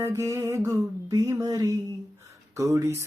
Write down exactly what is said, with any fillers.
ಗುಬ್ಬಿ ಮರಿ ಕೊಡಿ